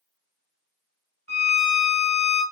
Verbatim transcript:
(no speech)